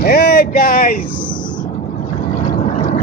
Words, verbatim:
Hey guys!